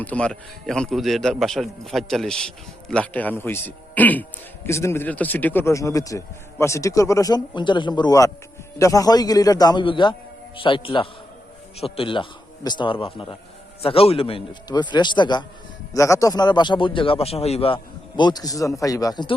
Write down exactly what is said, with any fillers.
তোমার এখন বাসার পঁয়তাল্লিশ লাখ টাকা আমি হয়েছি কিছুদিন ভিতরে তো সিটি কর্পোরেশনের ভিতরে বা সিটি কর্পোরেশন উনচাল্লিশ নম্বর ওয়ার্ড এটা ফাঁকা হয়ে গেলে এটার দাম হইব গিয়া ষাট লাখ সত্তর লাখ বেচতে পারবো আপনারা জায়গা হইল মেইন তবে ফ্রেশ জায়গা জায়গা তো আপনারা বাসা বহুত জায়গা বাসা পাইবা বহুত কিছু জান পাইবা কিন্তু